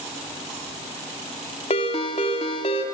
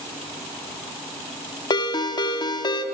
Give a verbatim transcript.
(no speech)